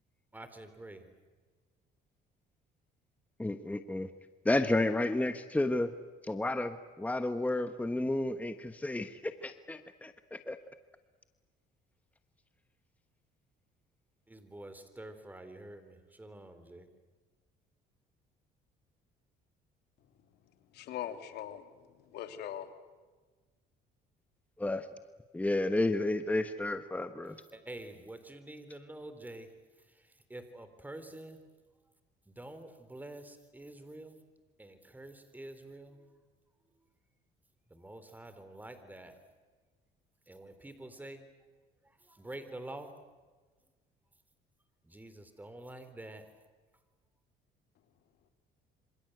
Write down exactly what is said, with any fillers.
Watch and pray. Mm-mm-mm. That joint right next to the for why the why the word for new moon ain't Kasei. These boys stir fry. You heard me. Shalom, Jay. Shalom, shalom. Bless y'all. But yeah, they they they stir fry, bro. Hey, what you need to know, Jay, if a person don't bless Israel and curse Israel, the Most High don't like that. And when people say, break the law, Jesus don't like that.